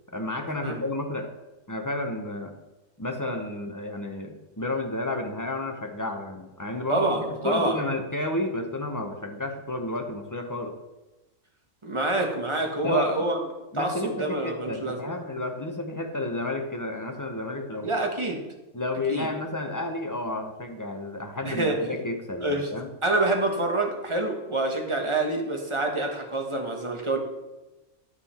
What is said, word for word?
معاك انا في الكوره مثلا. انا فعلا مثلا يعني بيراميدز هيلعب النهائي وانا اشجعه، يعني مع ان برضه طبعا كنت طبعا. زملكاوي بس انا ما بشجعش الكوره دلوقتي المصريه خالص. معاك معاك، هو لا، هو بس التعصب لسه ده في ما- حته، ملوش انت لازمه. عارف دلوقتي لسه في حته للزمالك كده، يعني مثلا الزمالك لا لو اكيد. لو بيلاعب اكيد. مثلا الاهلي اه هشجع، احب ان الزمالك يكسب يعني قشطة. فاهم. انا بحب اتفرج حلو واشجع الاهلي، بس عادي اضحك واهزر مع الزملكاوي